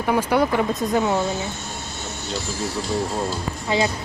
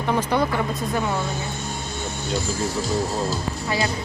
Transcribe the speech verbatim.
Тому столику робиться замовлення. Я тобі забив голову. А як?